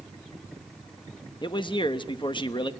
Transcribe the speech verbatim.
It was years before she really